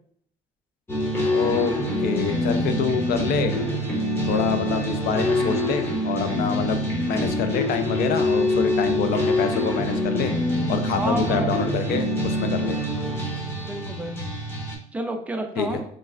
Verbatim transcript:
Okay, घर पे तू कर ले थोड़ा, मतलब इस बारे में सोच ले और अपना मतलब मैनेज कर ले टाइम वगैरह, और सॉरी टाइम बोलो, अपने पैसों को मैनेज कर ले और खाता हाँ बुक ऐप भाई, डाउनलोड करके उसमें कर ले। बिल्कुल भाई, चलो ओके, रखता ठीक है, हूँ।